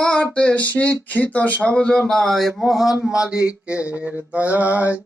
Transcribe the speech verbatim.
শিক্ষিত সব জনায় মহান মালিকের দয়ায়।